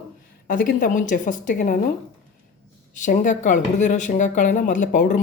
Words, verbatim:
ಅದಕ್ಕಿಂತ ಮುಂಚೆ ಫಸ್ಟಿಗೆ ನಾನು ಶೇಂಗಾ ಕಾಳು ಹುರಿದಿರೋ ಶೇಂಗಾ ಕಾಳನ್ನು ಮೊದಲೇ ಪೌಡ್ರ್